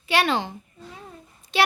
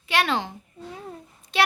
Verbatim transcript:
কেন?